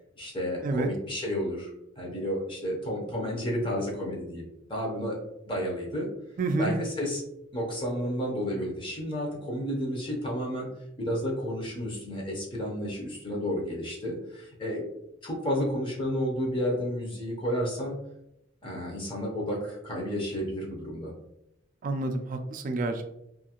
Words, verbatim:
İşte, Evet. komik bir şey olur. Hani, biri o, işte, Tom Tom and Jerry tarzı komedi diyeyim. Daha buna dayalıydı. Hı hı. Belki de ses noksanlığından dolayı böyleydi. Şimdi artık komedi dediğimiz şey tamamen biraz da konuşma üstüne, espri anlayışı üstüne doğru gelişti. Eee, çok fazla konuşmanın olduğu bir yerde müziği koyarsan, eee, insanlar odak kaybı yaşayabilir bu durumda. Anladım, haklısın gerçekten.